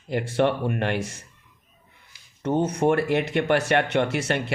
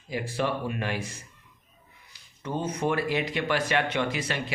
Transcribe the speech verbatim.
एक सौ उन्नीस। टू फोर एट के पश्चात चौथी संख्या